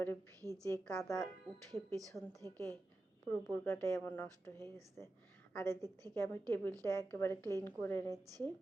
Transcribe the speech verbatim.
ভিজে কাদা উঠে পিছন থেকে পুরো বোরকাটাই আমার নষ্ট হয়ে গেছে। আর এদিক থেকে আমি টেবিলটা একেবারে ক্লিন করে নিচ্ছি।